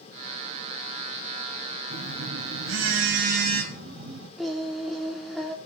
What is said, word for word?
(no speech)